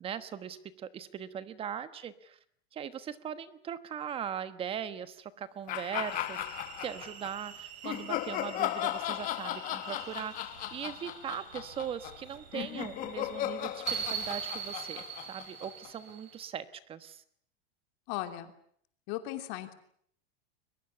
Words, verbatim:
né, sobre espiritua espiritualidade, que aí vocês podem trocar ideias, trocar conversas, se ajudar. Quando bater uma dúvida, você já sabe quem procurar. E evitar pessoas que não tenham o mesmo nível de espiritualidade que você, sabe? Ou que são muito céticas. Olha, eu vou pensar em